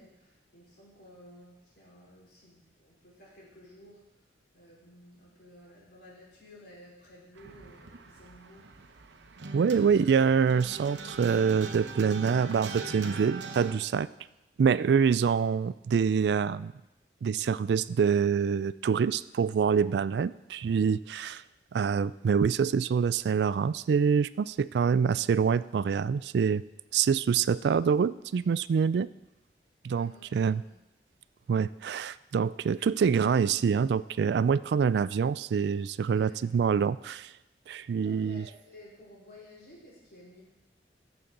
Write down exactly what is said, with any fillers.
Il me semble qu'il y a aussi, on peut faire quelques jours euh, un peu dans la nature et près de l'eau, euh, oui, oui, il y a un centre euh, de plein air. Ben, en fait, c'est une ville, Tadoussac. Mais eux, ils ont des, euh, des services de touristes pour voir les baleines. Puis, euh, mais oui, ça, c'est sur le Saint-Laurent. C'est, je pense que c'est quand même assez loin de Montréal. C'est six ou sept heures de route, si je me souviens bien. Donc, euh, ouais. Donc, euh, tout est grand ici, hein. Donc, euh, à moins de prendre un avion, c'est c'est relativement long. Puis, Et pour voyager, qu'est-ce qui est mieux?